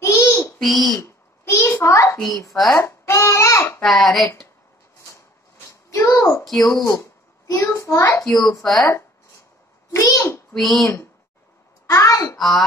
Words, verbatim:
P. P. P for? P for? Parrot. Parrot. Q. Q. Q for? Q for? Queen. Queen. R. R.